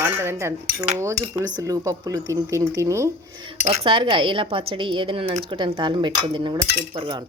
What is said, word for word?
బాగుంటుందంటే రోజు పులుసులు పప్పులు తిని తిని తిని ఒకసారిగా ఇలా పచ్చడి ఏదైనా నంచుకోవడానికి తాళం పెట్టుకొని తిన్నా కూడా సూపర్గా ఉంటుంది.